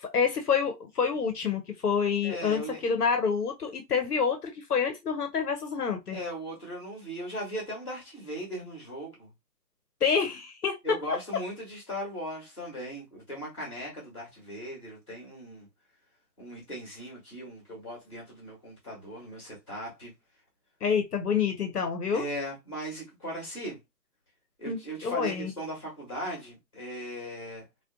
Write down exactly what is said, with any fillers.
Esse foi o foi o último, que foi É, eu antes aqui lem do Naruto, e teve outro que foi antes do Hunter versus Hunter. É, o outro eu não vi. Eu já vi até um Darth Vader no jogo. Tem. Eu gosto muito de Star Wars também. Eu tenho uma caneca do Darth Vader, eu tenho um, um itemzinho aqui, um que eu boto dentro do meu computador, no meu setup. Eita, bonito então, viu? É, mas, Coraci, eu Hum, te eu te falei a oi. questão da faculdade, eh